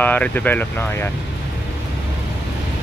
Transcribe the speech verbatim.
redevelop na, ayan.